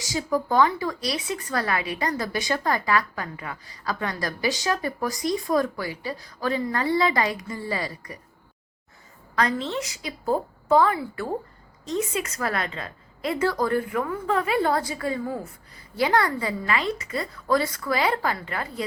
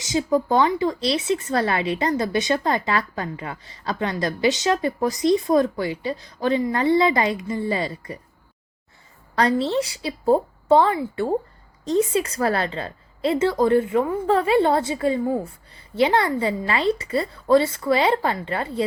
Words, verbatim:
Ship porn to A six விளையாடிட்டு அந்த பிஷப்பை attack பண்ணுறா. அப்புறம் அந்த பிஷப் இப்போ சி ஃபோர் போயிட்டு ஒரு நல்ல டயக்னலில் இருக்குது. அனீஷ் இப்போ பான் டு இ சிக்ஸ் விளையாடுறார். இது ஒரு ரொம்பவே லாஜிக்கல் மூவ். ஏன்னா அந்த நைட்க்கு ஒரு ஸ்கொயர் பண்ணுறார்.